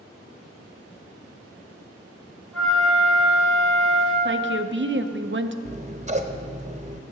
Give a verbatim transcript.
Like he obediently went